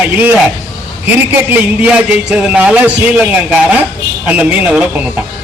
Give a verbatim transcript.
இல்ல கிரிக்கெட்ல இந்தியா ஜெயிச்சதுனால ஸ்ரீலங்காக்காரன் அந்த மீனவரை கொண்டுட்டான்.